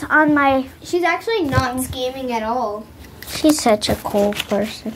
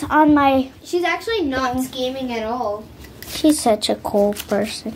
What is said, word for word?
on my... She's actually not scamming at all. She's such a cool person.